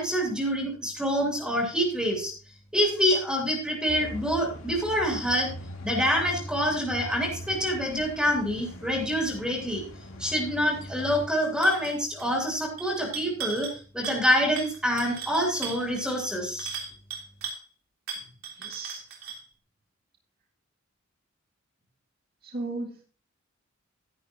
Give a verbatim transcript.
themselves during storms or heat waves. If we, uh, we prepare bo- beforehand, the damage caused by unexpected weather can be reduced greatly. Should not local governments also support the people with the guidance and also resources? Yes. So